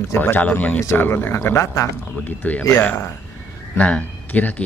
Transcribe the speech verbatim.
oh, calon yang itu calon yang akan datang. Oh, begitu ya Pak. Ya. Nah, kira-kira